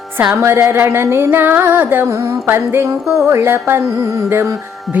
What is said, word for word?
సమర రణ నినాదం పందెంకోళ్ళ పందెం